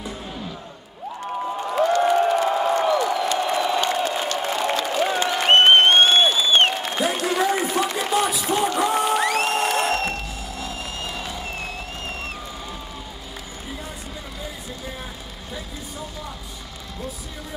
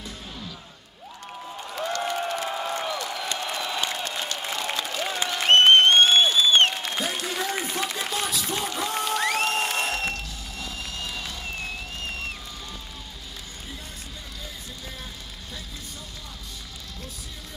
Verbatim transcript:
Thank you very fucking much for Grunge! You guys have been amazing, man. Thank you so much. We'll see you real